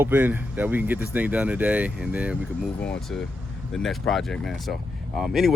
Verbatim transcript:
Hoping that we can get this thing done today, and then we can move on to the next project, man. So um, anyway.